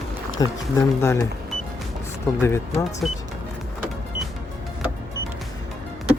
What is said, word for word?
Так, йдемо далі. сто дев'ятнадцять.